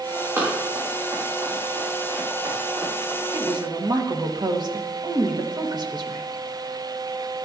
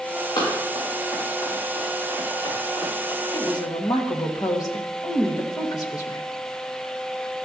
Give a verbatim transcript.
It was a remarkable pose if only the focus was right.